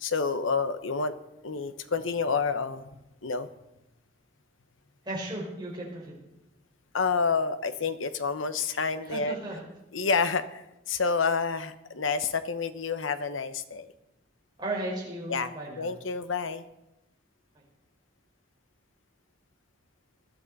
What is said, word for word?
So, uh, you want me to continue or uh, no? Yeah, sure. You can proceed. Uh, I think it's almost time there. Yeah. So, uh, nice talking with you. Have a nice day. All right. See you. Yeah. Bye now. Thank you. Bye. Bye.